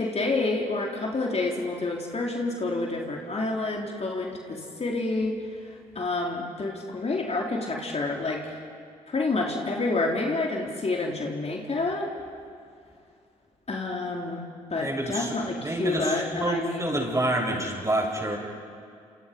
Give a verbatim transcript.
a day or a couple of days and we'll do excursions, go to a different island, go into the city. Um, there's great architecture, like pretty much everywhere. Maybe I didn't see it in Jamaica, um, Maybe but the, s- definitely maybe the Cuba. And I smoke-filled environment just blocked your